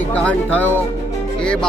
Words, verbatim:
કાંડ થયો એ